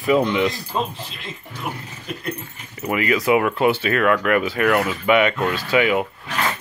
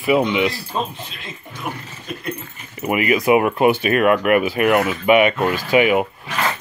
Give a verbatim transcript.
Film this. Don't shake, don't shake. When he gets over close to here, I'll grab his hair on his back or his tail